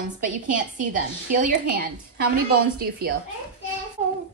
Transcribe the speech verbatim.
but you can't see them. Feel your hand. How many bones do you feel?